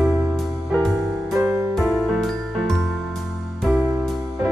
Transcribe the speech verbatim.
(no speech)